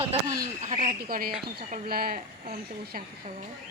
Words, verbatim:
তখন হাঁটাহাঁটি করে, এখন সকালবেলা আরামসে বসে আছে সবাই।